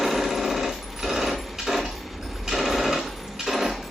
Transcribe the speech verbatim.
(no speech)